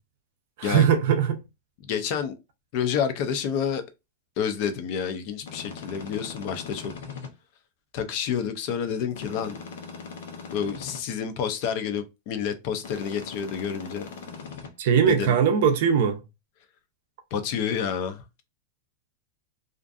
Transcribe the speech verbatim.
Ya geçen Roji arkadaşımı özledim ya ilginç bir şekilde biliyorsun başta çok takışıyorduk sonra dedim ki lan bu sizin poster günü millet posterini getiriyordu görünce Şeyi mi? dedim Kaan'ı mı Batu'yu mu? batıyor ya.